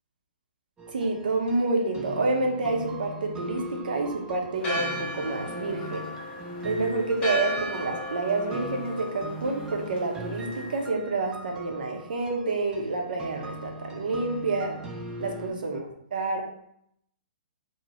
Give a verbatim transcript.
Sí, todo muy lindo. Obviamente hay su parte turística y su parte ya un poco más virgen. Es mejor que te vayas como a las playas vírgenes de Cancún porque la turística siempre va a estar llena de gente, la playa no está tan limpia, las cosas son más caras.